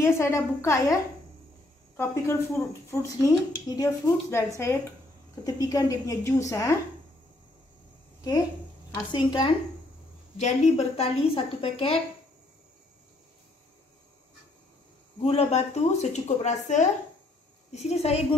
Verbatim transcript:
Dia saya dah buka ya tropical fruit, fruits ni. Ni dia fruits dan saya ketepikan dia punya jus ha. Okey, asingkan jelly bertali satu paket. Gula batu secukup rasa. Di sini saya guna